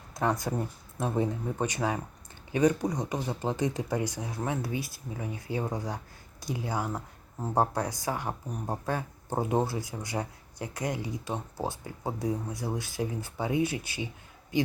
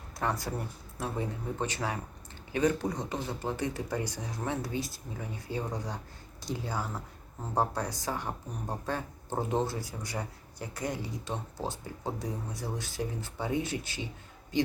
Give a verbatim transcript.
Трансферні новини. Ми починаємо. Ліверпуль готов заплатити Парі Сен-Жермен двісті мільйонів євро за Кіліана Мбаппе. Сага по Мбаппе продовжується вже яке літо поспіль. Подивимось, залишиться він в Парижі чи